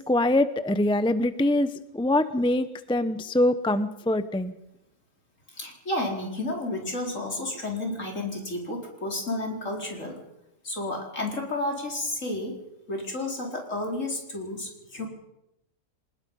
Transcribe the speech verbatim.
Quiet reliability is what makes them so comforting. Yeah, I mean, you know, rituals also strengthen identity, both personal and cultural. So, anthropologists say rituals are the earliest tools